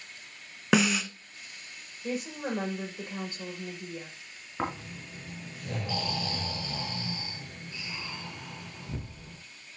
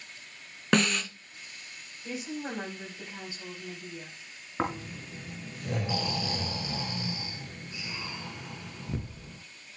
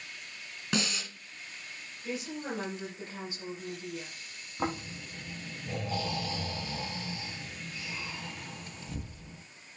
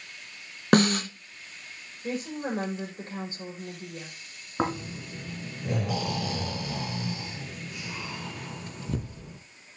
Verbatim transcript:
Jason remembered the Council of Medea.